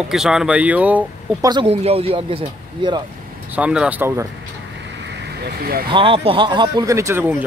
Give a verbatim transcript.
किसान भाइयों ऊपर से घूम जाओ जी, आगे से ये रहा सामने रास्ता उधर, हाँ हाँ हाँ पुल के नीचे से घूम जाओ।